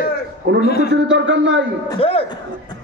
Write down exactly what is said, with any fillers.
কোনো লুকোচুরি দরকার নাই।